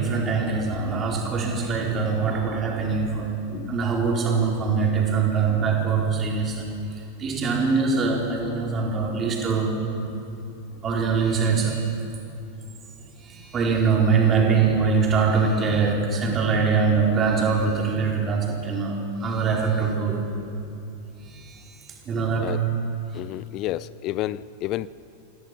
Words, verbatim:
different angles and ask questions like uh, what would happen if uh, and how would someone from a different uh, background say this. These challenges uh, I think are least to original insights. While in uh, mind mapping, while you start with a central idea and branch out with a related concept in uh, another effective tool. You know Uh, that? mhm, Yes, even even